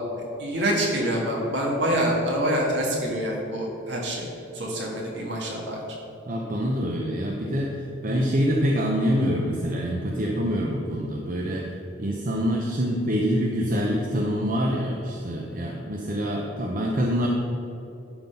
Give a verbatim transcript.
İğrenç geliyor ama ben bayağı bana bayağı ters geliyor yani o her şey. Sosyal medyada imajlar hariç. Abi bana da öyle ya. Bir de ben şeyi de pek anlayamıyorum mesela. Empati yapamıyorum bu konuda. Böyle insanlar için belli bir güzellik tanımı var ya işte. Ya mesela tamam ben kadınlar